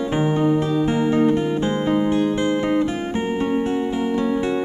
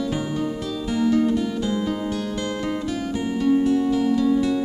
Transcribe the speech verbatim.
(no speech)